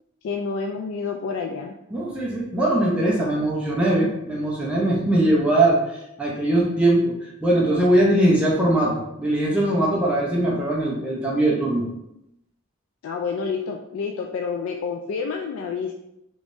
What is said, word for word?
que no hemos ido por allá. No, sí, sí. Bueno, me interesa, me emocioné, ¿ve? Me emocioné, me, me llevó a, a aquellos tiempos. Bueno, entonces voy a diligenciar el formato. Diligencio el formato para ver si me aprueban el, el cambio de turno. Ah, bueno, listo, listo, pero me confirmas, me avisas.